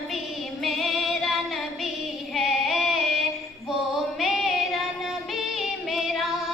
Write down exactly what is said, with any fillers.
नबी मेरा नबी है, वो मेरा नबी मेरा